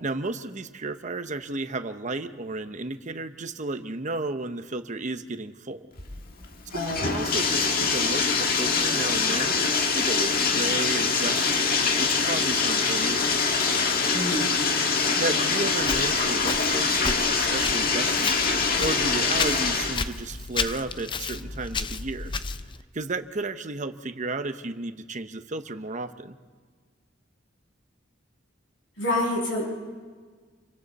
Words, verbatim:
Now, most of these purifiers actually have a light or an indicator just to let you know when the filter is getting full. So you can also just take a look at the filter now and then, take a look gray and stuff, which causes some things. That do you ever notice the ductwork gets especially dusty, or do your allergies seem to just flare up at certain times of the year? Because that could actually help figure out if you need to change the filter more often. Right, so